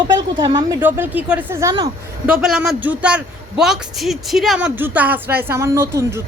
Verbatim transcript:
ডোবেল কোথায় মাম্মি? ডোবেল কি করেছে জানো? ডোবেল আমার জুতার বক্স ছিঁড়ে আমার জুতা হাসড়াইছে, আমার নতুন জুতা।